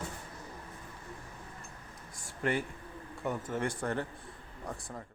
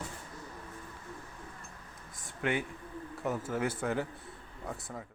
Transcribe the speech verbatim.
sprey kalıntıları vesaire aksın arkadaşlar.